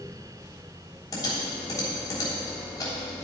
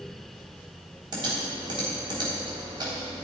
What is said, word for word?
(no speech)